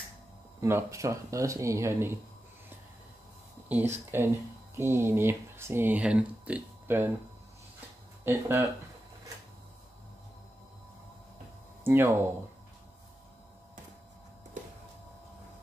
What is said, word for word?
napsahtaisi siihen, niin isken kiinni siihen tyttöön. Että joo.